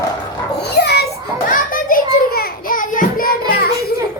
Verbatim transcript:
Yes! நான் தான் ஜெயிச்சிருக்கேன். யா யா player.